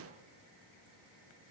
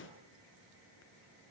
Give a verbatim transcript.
(no speech)